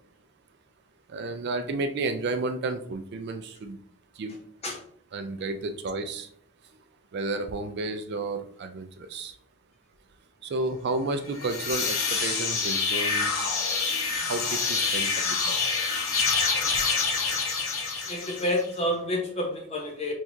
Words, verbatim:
And ultimately, enjoyment and fulfillment should give and guide the choice, whether home based or adventurous. So, how much do cultural expectations influence how people spend public holidays? It depends on which public holiday